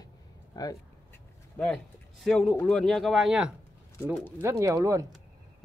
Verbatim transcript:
Đấy. Đây, siêu nụ luôn nha các bác nhá. Nụ rất nhiều luôn.